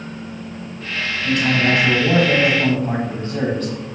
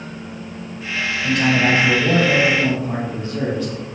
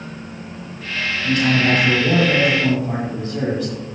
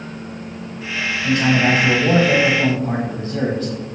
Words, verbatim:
Anytime it actually was, I just want to mark the reserves.